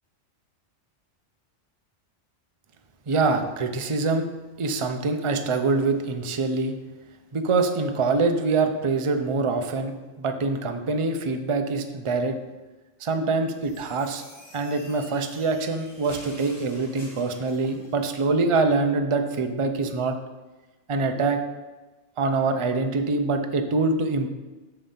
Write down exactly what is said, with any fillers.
Yeah, criticism is something I struggled with initially because in college we are praised more often, but in company feedback is direct. Sometimes it hurts, and it, my first reaction was to take everything personally, but slowly I learned that feedback is not an attack on our identity but a tool to improve.